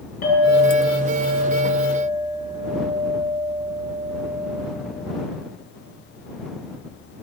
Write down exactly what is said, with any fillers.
(no speech)